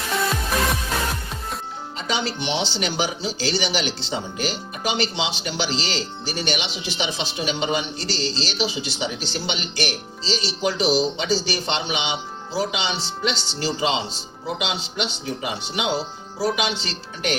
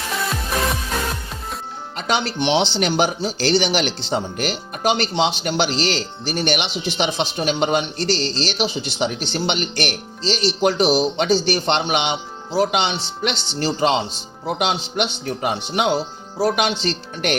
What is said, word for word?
Atomic mass నెంబర్ను ఏ విధంగా లెక్కిస్తామంటే, atomic mass number ఏ, దీనిని ఎలా సూచిస్తారు? ఫస్ట్ నెంబర్ వన్, ఇది ఏతో సూచిస్తారు. It symbol A. A equal to what is the formula? Protons plus neutrons. Protons plus neutrons. Now protons అంటే